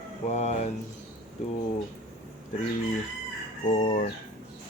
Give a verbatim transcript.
one, two, three, four,